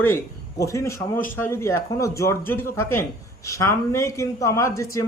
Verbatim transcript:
করে কঠিন সমস্যায় যদি এখনও জর্জরিত থাকেন, সামনেই কিন্তু আমার যে